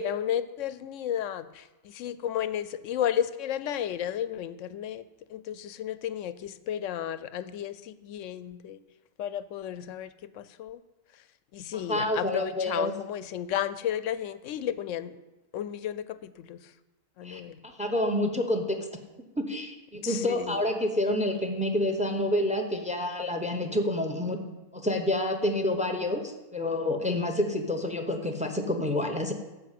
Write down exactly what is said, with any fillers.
Era una eternidad. Y sí, como en eso, igual es que era la era de no internet, entonces uno tenía que esperar al día siguiente para poder saber qué pasó. Y sí, a- Ajá, o sea, no aprovechaban podías. como ese enganche de la gente y le ponían un millón de capítulos a novela. Ajá, como mucho contexto. Y justo Sí, ahora que hicieron el remake de esa novela, que ya la habían hecho como, mu- o sea, ya ha tenido varios, pero el más exitoso yo creo que fue hace como igual, hace